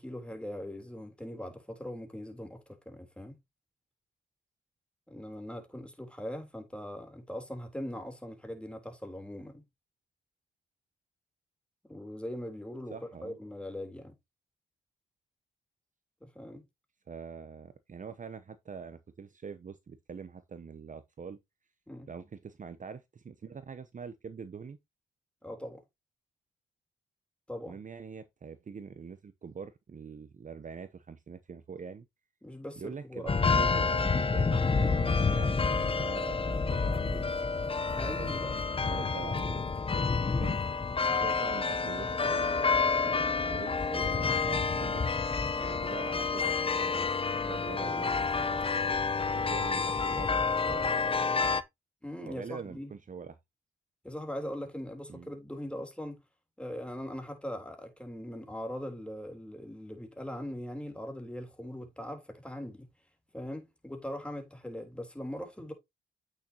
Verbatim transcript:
كيلو هيرجع يزيدهم تاني بعد فترة وممكن يزيدهم أكتر كمان، فاهم؟ إنما إنها تكون أسلوب حياة فأنت أنت أصلا هتمنع أصلا الحاجات دي إنها تحصل عموما. وزي ما بيقولوا صح الوقاية خير اه. من العلاج يعني. أنت فاهم؟ ف يعني هو فعلا، حتى انا كنت لسه شايف بوست بيتكلم حتى ان الاطفال مم. بقى ممكن تسمع. انت عارف تسمع سمعت عن حاجه اسمها الكبد الدهني؟ اه طبعا. طبعا. المهم يعني هي بت- بتيجي للناس الكبار، الاربعينات والخمسينات فيما فوق يعني. مش بس بيقول لك الكبار، ال- أعتقد يعني اقل من ده. اه ف بيقول لك بسبب طبعا الاكل الوحش والعادات السيئه، آه، بقى لا الشباب بدأوا يتجهوا للاكل اللي هو الصحي، مم، يا وغالبا ما صاحبي. بيكونش هو الاحسن. يا صاحبي عايز اقول لك ان بص هو مم. الكبد الدهني ده اصلا آه، يعني انا أنا حتى كان من اعراض ال- ال- اللي بيتقال عنه يعني الاعراض اللي هي الخمول والتعب، فكانت عندي، فاهم؟ وكنت اروح اعمل تحليلات، بس لما رحت